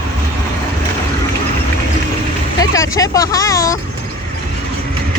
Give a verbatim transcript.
Tita, triple hi.